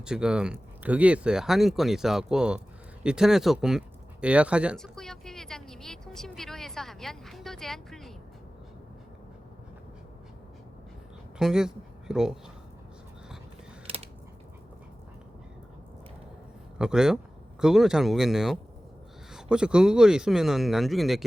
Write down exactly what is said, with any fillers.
지금 그게 있어요. 할인권이 있어갖고 인터넷에서 구, 예약하지. 축구협회 회장님이 통신비로 해서 하면 한도 제한 풀림. 통신비로. 아 그래요? 그거는 잘 모르겠네요. 혹시 그거 있으면은 나중에 내